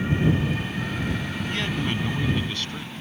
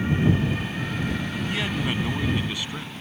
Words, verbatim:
He had been annoyed and distressed.